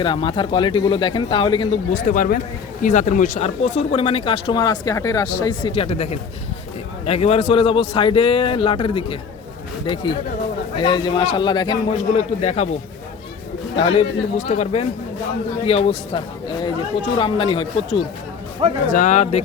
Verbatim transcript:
মাথার কোয়ালিটিগুলো দেখেন তাহলে কিন্তু বুঝতে পারবেন কি জাতের মহিষ। আর প্রচুর পরিমাণে কাস্টমার আজকে হাটে, রাজশাহী সিটি হাটে। দেখেন একেবারে চলে যাব সাইডে লাটের দিকে, দেখি এই যে মাশাআল্লাহ দেখেন মহিষগুলো একটু দেখাবো তাহলে কিন্তু বুঝতে পারবেন কি অবস্থা। এই যে প্রচুর আমদানি হয়, প্রচুর, যা